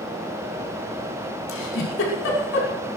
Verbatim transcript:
(no speech)